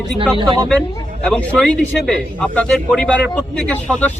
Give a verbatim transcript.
মুক্তিপ্রাপ্ত হবেন এবং শহীদ হিসেবে আপনাদের পরিবারের প্রত্যেকের সদস্য